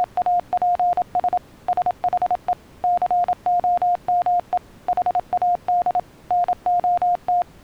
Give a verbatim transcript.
(no speech)